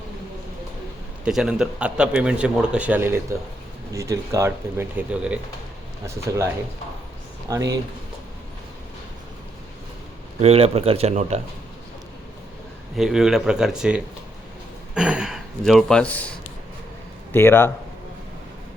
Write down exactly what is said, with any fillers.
त्याच्यानंतर आत्ता पेमेंटचे मोड कसे आलेले आहेत, डिजिटल कार्ड पेमेंट हे ते वगैरे असं सगळं आहे. आणि वेगळ्या प्रकारच्या नोटा, हे वेगळ्या प्रकारचे जवळपास तेरा